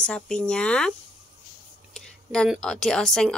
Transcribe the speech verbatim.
sapinya dan dioseng